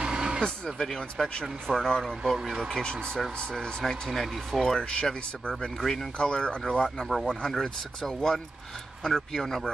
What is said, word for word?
This is a video inspection for an auto and boat relocation services nineteen ninety-four Chevy Suburban green in color under lot number one hundred six oh one under P O number